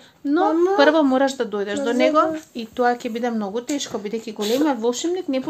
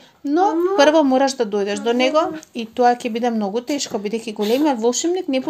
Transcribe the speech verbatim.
Но прво мораш да дојдеш до него и тоа ќе биде многу тешко, бидејќи големиот волшебник не